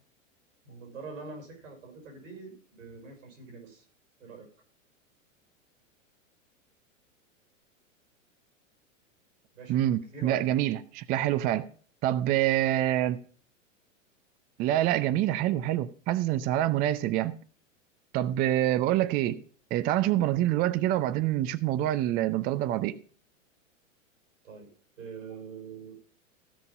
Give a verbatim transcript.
النضاره اللي انا ماسكها لحضرتك دي ب مية وخمسين جنيه بس، ايه رايك؟ ماشي امم كتير لا ولا؟ جميله، شكلها حلو فعلا. طب آه، لا لا جميله، حلو حلو، حاسس ان سعرها مناسب يعني. طب آه، بقول لك ايه، آه، تعال نشوف البناطيل دلوقتي كده وبعدين نشوف موضوع النضارات ده بعدين. طيب. آه،